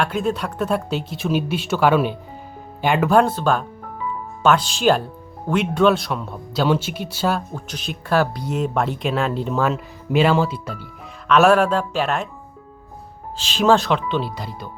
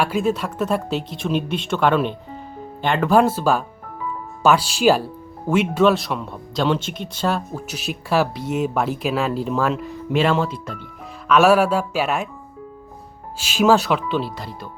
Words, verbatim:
চাকরিতে থাকতে থাকতে কিছু নির্দিষ্ট কারণে অ্যাডভান্স বা পার্শিয়াল উইথড্রল সম্ভব, যেমন চিকিৎসা, উচ্চশিক্ষা, বিয়ে, বাড়ি কেনা, নির্মাণ, মেরামত ইত্যাদি। আলাদা আলাদা প্যারায় সীমা শর্ত নির্ধারিত।